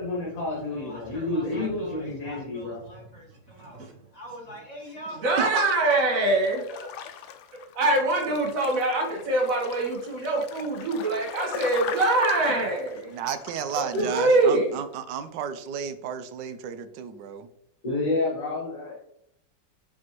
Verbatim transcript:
When they call it you lose equal to insanity, bro. I was like, hey, yo. Dang! Hey, one dude told me, I, I could tell by the way you chew your food, you black. I said, dang! Nah, I can't lie, Josh. I'm, I'm, I'm part slave, part slave trader too, bro. Yeah, bro.